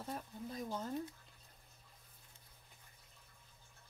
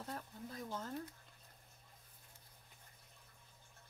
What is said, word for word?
that one by one.